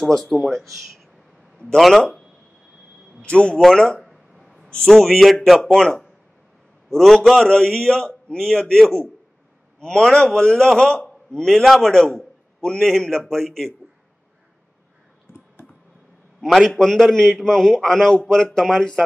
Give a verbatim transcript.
વસ્તુ મળે છે. ધણ જુવણ સુવિયઢપણ રોગ રહીય નિય દેહુ મણ વલ્લહ મેલાવડવું પુણ્યહિમ લભઈ એહુ. મારી પંદર મિનિટમાં હું આના ઉપર તમારી